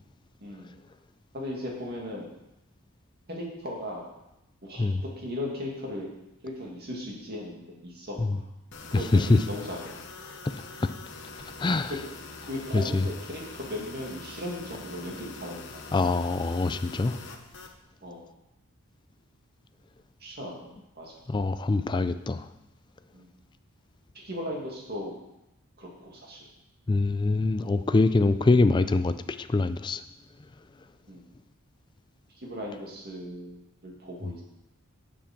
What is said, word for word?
음, 다들 이제 보면은 캐릭터가 뭐 음, 어떻게 이런 캐릭터를 캐릭터가 있을 수 있지 했는데 있어. 음, 그것도 너무 잘해. 그, 그 그지. 보면서 캐릭터 몇 명이 싫어질 정도로 연기를 잘하니까. 아, 어, 진짜? 어, 추천. 맞아. 어, 한번 봐야겠다. 피키 블라인더스도 그렇고 사실. 음, 어, 그 얘기는, 그 얘기 많이 들은 것 같아, 피키 블라인더스. 음, 피키 블라인더스를 보고